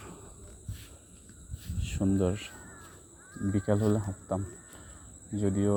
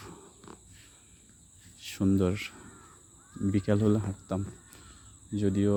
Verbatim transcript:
সুন্দর, বিকাল হলে হাঁটতাম, যদিও